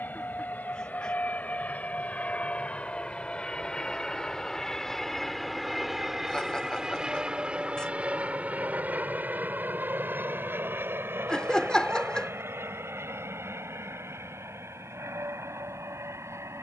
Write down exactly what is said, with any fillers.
(no speech)